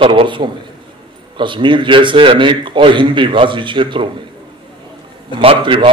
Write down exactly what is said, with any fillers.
सत्तर वर्षों में कश्मीर जैसे अनेक अहिंदी भाषी क्षेत्रों में मातृभाषा